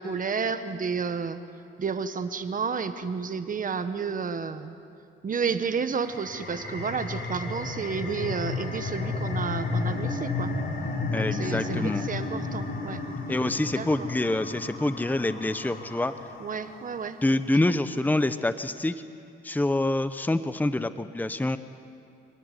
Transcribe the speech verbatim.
colère ou des, euh, des ressentiments, et puis nous aider à mieux, euh, mieux aider les autres aussi, parce que voilà, dire pardon, c'est aider, euh, aider celui qu'on a, qu'on a blessé, quoi. C'est c'est vrai que Exactement. c'est important. Ouais. Et aussi, c'est pour, D'accord. gui- euh, c'est c'est pour guérir les blessures, tu vois. Ouais, ouais, ouais. De, de nos jours, selon les statistiques, sur euh, cent pour cent de la population,